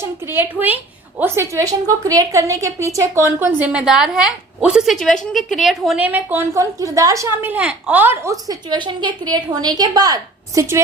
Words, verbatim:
create हुई, उस situation को क्रिएट करने के पीछे कौन कौन जिम्मेदार है, उस सिचुएशन के क्रिएट होने में कौन कौन किरदार शामिल हैं, और उस सिचुएशन के क्रिएट होने के बाद सिचुएशन